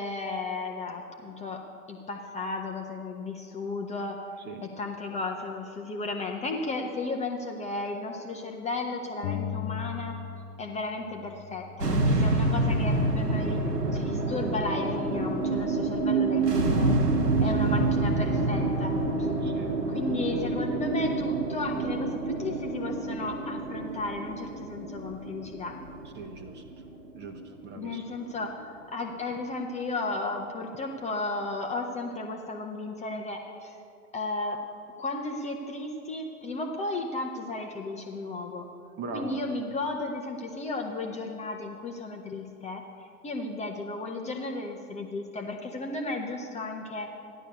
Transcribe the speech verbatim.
da appunto il passato, cosa che hai vissuto Sì. e tante cose, questo sicuramente. Anche se io penso che il nostro cervello, cioè la mente umana, è veramente perfetta, quindi se è una cosa che per noi ci disturba la eliminiamo, cioè il nostro cervello la elimina, è una macchina perfetta. Sì. Quindi secondo me tutto, anche le cose più tristi, si possono affrontare in un certo senso con felicità. Sì, giusto, giusto, Nel bravissimo. senso, ad, ad esempio, io purtroppo ho sempre questa convinzione che eh, quando si è tristi, prima o poi tanto sarei felice di nuovo. Quindi io Brava. mi godo, ad esempio, se io ho due giornate in cui sono triste, io mi dedico a quelle giornate ad essere triste, perché secondo me è giusto anche